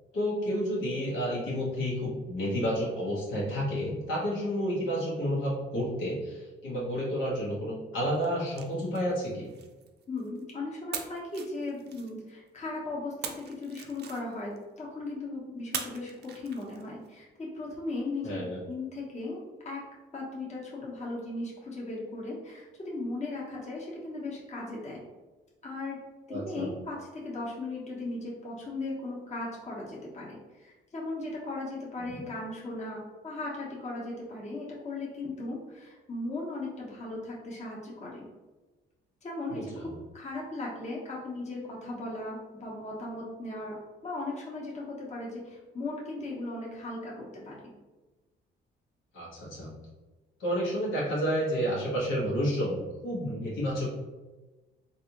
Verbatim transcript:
তো কেউ যদি আ ইতিমধ্যেই খুব নেতিবাচক অবস্থায় থাকে, তাদের জন্য ইতিবাচক মনোভাব গড়তে কিংবা গড়ে তোলার জন্য কোনো আলাদা সহজ উপায় আছে কি? হুম, অনেক সময় হয় কি যে উম খারাপ অবস্থা থেকে যদি শুরু করা হয়, তখন কিন্তু বিষয়টা বেশ কঠিন মনে হয়। তাই প্রথম এই নিজের হ্যাঁ, দিন থেকে এক বা দুই টা ছোট ভালো জিনিস খুঁজে বের করে যদি মনে রাখা যায়, সেটা কিন্তু বেশ কাজে দেয়। আর দিনে আচ্ছা। পাঁচ থেকে দশ মিনিট যদি নিজের পছন্দের কোনো কাজ করা যেতে পারে। যেমন যেটা করা যেতে পারে হুম, গান শোনা বা হাঁটাহাঁটি করা যেতে পারে। এটা করলে কিন্তু মন অনেকটা ভালো থাকতে সাহায্য করে। যেমন এই যে বুঝলাম। খুব খারাপ লাগলে কাউকে নিজের কথা বলা বা মতামত নেওয়া বা অনেক সময় যেটা হতে পারে যে মন কিন্তু এগুলো অনেক হালকা করতে পারে। আচ্ছা, আচ্ছা। তো অনেক সময় দেখা যায় যে আশেপাশের মানুষজন খুব নেতিবাচক